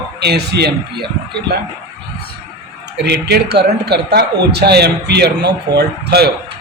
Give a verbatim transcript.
એંસી એમ્પિયરનો કેટલા rated current કરતાં ઓછા એમ્પિયરનો ફોલ્ટ થયો